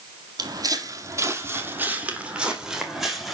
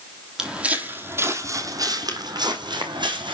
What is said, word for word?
(no speech)